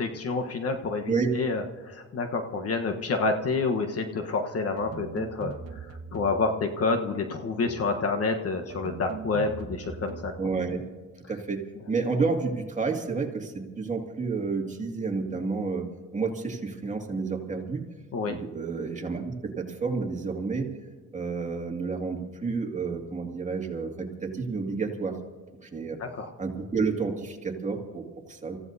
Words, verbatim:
Protection au final pour éviter, oui. euh, d'accord, qu'on vienne pirater ou essayer de te forcer la main peut-être euh, pour avoir tes codes ou les trouver sur internet, euh, sur le dark web ou des choses comme ça. Ouais, tout à fait. Mais en dehors du, du travail, c'est vrai que c'est de plus en plus euh, utilisé, hein, notamment, euh, moi tu sais, je suis freelance à mes heures perdues, Oui, euh, et j'ai remarqué que cette plateforme désormais euh, ne la rend plus, euh, comment dirais-je, facultative mais obligatoire. Donc, j'ai d'accord. un Google Authentificator pour, pour ça.